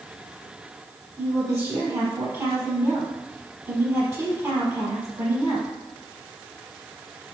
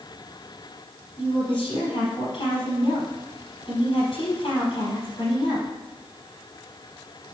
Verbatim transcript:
You will this year have four cows in milk, and you have two cow calves bringing up.